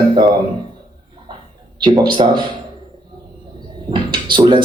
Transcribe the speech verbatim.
um, Chief of Staff, Sulat